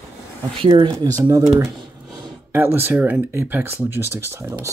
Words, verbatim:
Up here is another Atlas Air and Apex Logistics titles.